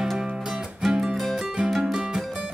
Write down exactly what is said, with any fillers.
(no speech)